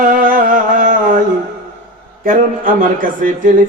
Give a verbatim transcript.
কারণ আমার কাছে টেলিফোন